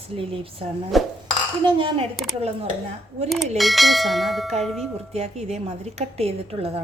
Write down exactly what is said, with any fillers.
ലീവ്സാണ്. പിന്നെ ഞാൻ എടുത്തിട്ടുള്ളതെന്ന് പറഞ്ഞാൽ ഒരു ലേറ്റൂസാണ്. അത് കഴുകി വൃത്തിയാക്കി ഇതേമാതിരി കട്ട് ചെയ്തിട്ടുള്ളതാണ്.